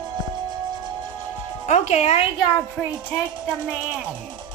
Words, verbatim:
Okay, I gotta protect the man.